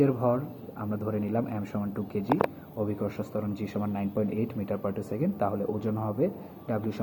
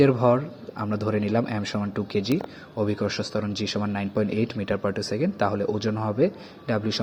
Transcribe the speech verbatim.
এর ভর আমরা ধরে নিলাম এম সমান টু কেজি, অভিকর্ষ ত্বরণ জি সমান nine point eight metre power two second, তাহলে ওজন হবে ডাব্লিউ